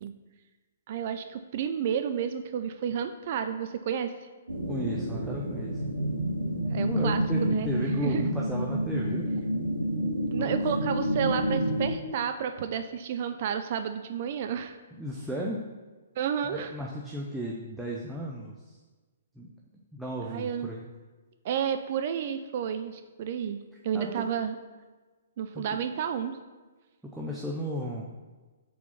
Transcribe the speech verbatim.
Ah, eu acho que o primeiro mesmo que eu vi foi Hamtaro. Você conhece? É um Pô, é clássico, T- né? TV Globinho passava na T V, pô. Não, eu Nossa. colocava o celular pra despertar pra poder assistir Hamtaro sábado de manhã. Sério? Aham. Mas, mas tu tinha o quê? Dez anos? Ai, Nove, por eu... aí. É, por aí foi. Acho que por aí. Eu ainda Ah, tu, tava no tu, co- Fundamental um. tu começou no,